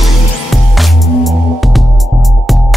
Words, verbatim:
(no speech)